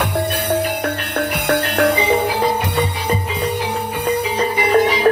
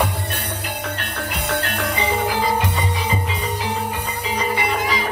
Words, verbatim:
(no speech)